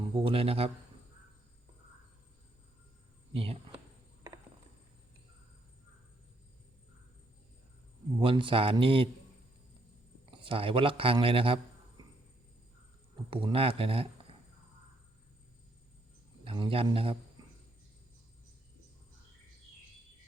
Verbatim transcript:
ชมพูเลยนะครับนี่ฮะมวลสารนี่สายวัดระฆังเลยนะครับหลวงปู่นาคเลยนะฮะหนังยันนะครับ